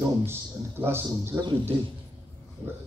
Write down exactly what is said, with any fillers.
homes and classrooms every day.